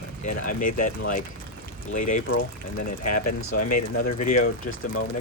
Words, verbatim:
and I made that in like late April, and then it happened. So I made another video just a moment